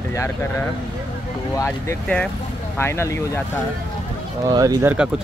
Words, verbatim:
इंतजार कर रहा है, तो आज देखते हैं फाइनल ही हो जाता है। और इधर का कुछ